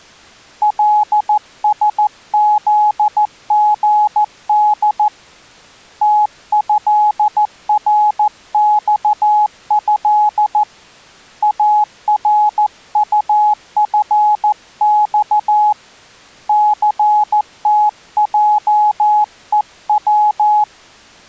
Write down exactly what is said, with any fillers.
(no speech)